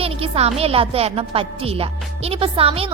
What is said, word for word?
എനിക്ക് സമയമില്ലാത്ത കാരണം പറ്റിയില്ല. ഇനിയിപ്പോ സമയം